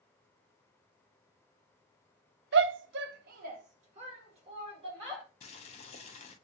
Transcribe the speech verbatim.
Mister Penis, turn toward the map.